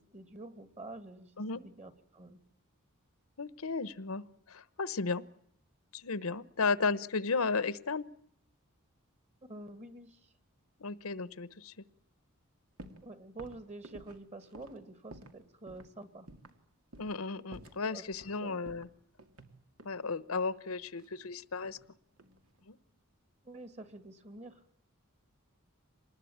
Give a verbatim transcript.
c'était dur ou pas, j'ai Mmh j'essaie mh. d'écarter quand même. OK, je vois. Ah, c'est bien, tu fais bien. Tu as tu as un disque dur, heu, externe? Heu, oui, oui. OK, donc tu mets tout dessus. Ouais, bon, je dé j'y relis pas souvent, mais des fois ça peut être, heu, sympa. Mmh, mmh, mmh. Ouais, parce que sinon, heu, ouais, heu, avant que tu que tout disparaisse, quoi. Mmh. Oui, ça fait des souvenirs.